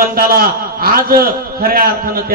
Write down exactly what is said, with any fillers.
आज खऱ्या अर्थानं